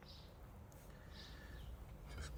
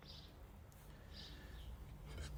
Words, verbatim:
Just